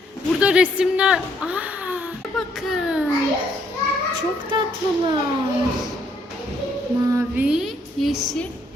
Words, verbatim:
Burada resimler. Aa, bakın. Çok tatlılar. Mavi, yeşil.